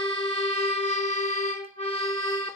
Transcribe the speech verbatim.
(no speech)